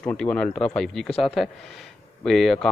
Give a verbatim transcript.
Twenty one ultra five G के साथ है।